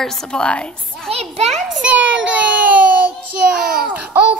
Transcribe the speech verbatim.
supplies. Hey, Ben sandwiches. Oh,